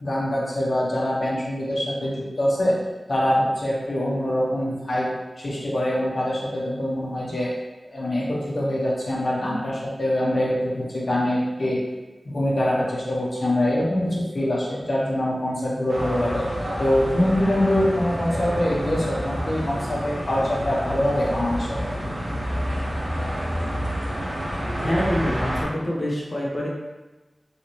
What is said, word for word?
গান গাচ্ছে বা যারা ব্যান্ড সঙ্গীতের সাথে যুক্ত আছে, তারা হচ্ছে একটি অন্যরকম ভাইব সৃষ্টি করে এবং তাদের সাথে কিন্তু মনে হয় যে এ মানে একত্রিত হয়ে যাচ্ছে। আমরা গানটার সাথে আমরা একত্রিত হচ্ছি, গানে একটি ভূমিকা রাখার চেষ্টা করছি আমরা। এরকম কিছু ফিল আসে, যার জন্য আমার কনসার্টগুলো ভালো লাগে। তো তুমি কি বন্ধু কোনো কনসার্টে গিয়েছো? তোমার কি কনসার্টের কালচারটা ভালো লাগে বাংলাদেশে? হ্যাঁ বন্ধু, কনসার্টে তো বেশ কয়েকবারই